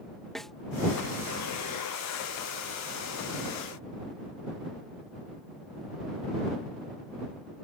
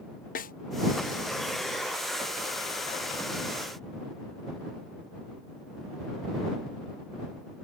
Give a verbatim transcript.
(no speech)